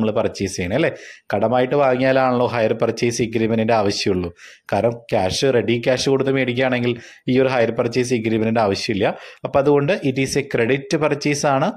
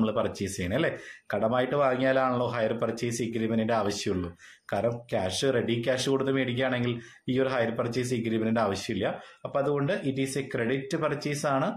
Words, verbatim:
നമ്മൾ പർച്ചേസ് ചെയ്യണം അല്ലേ. കടമായിട്ട് വാങ്ങിയാലാണല്ലോ ഹയർ പർച്ചേസ് എഗ്രിമെൻറ്റിൻ്റെ ആവശ്യമുള്ളൂ. കാരണം ക്യാഷ് റെഡി ക്യാഷ് കൊടുത്ത് മേടിക്കുകയാണെങ്കിൽ ഈ ഒരു ഹയർ പർച്ചേസ് എഗ്രിമെൻറ്റിൻ്റെ ആവശ്യമില്ല. അപ്പോൾ അതുകൊണ്ട് it is A credit purchase ആണ്.